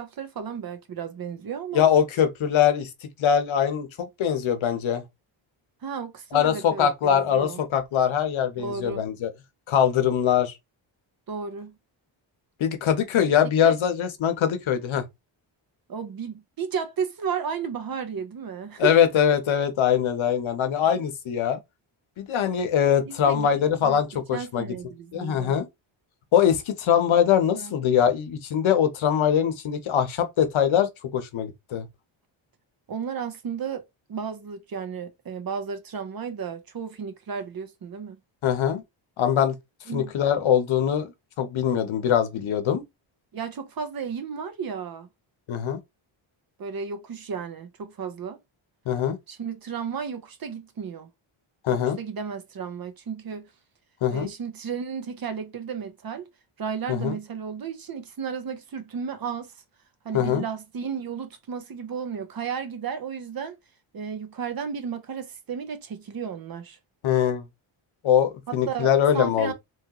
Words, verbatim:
Fotoğrafları falan belki biraz benziyor ama. Ya o köprüler, İstiklal aynı çok benziyor bence. Ha, o kısım Ara evet evet sokaklar, ara benziyor. sokaklar her yer benziyor Doğru. bence. Kaldırımlar. Doğru. Bir Kadıköy ya bir yer Peki zaten resmen Kadıköy'dü. Heh. o bir, bir caddesi var aynı Bahariye değil mi? Evet evet evet aynen aynen. Hani aynısı ya. Bir de hani e, Biz de tramvayları gittik falan evet çok geçen hoşuma seneydi gitmişti. Hı bizim de. hı. O eski tramvaylar Evet. nasıldı ya? İ- İçinde o tramvayların içindeki ahşap detaylar çok hoşuma gitti. Onlar aslında bazı yani e, bazıları tramvay da çoğu finiküler biliyorsun değil mi? Hı hı. Ama ben Hı. füniküler olduğunu çok bilmiyordum. Biraz biliyordum. Ya çok fazla eğim var ya. Hı hı. Böyle yokuş yani çok fazla. Hı hı. Şimdi tramvay yokuşta gitmiyor. Hı Yokuşta hı. gidemez tramvay. Çünkü Hı e, hı. şimdi trenin tekerlekleri de metal, Hı raylar da hı. metal olduğu için ikisinin arasındaki sürtünme az. Hı Hani bir hı. lastiğin yolu tutması gibi olmuyor. Kayar gider. O yüzden e, yukarıdan bir makara sistemiyle çekiliyor onlar. Hı. O Hatta füniküler öyle mi sağ fren oldu?